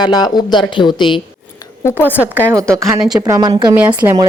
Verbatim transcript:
त्याला उबदार ठेवते. उपवासात काय होतं, खाण्याचे प्रमाण कमी असल्यामुळे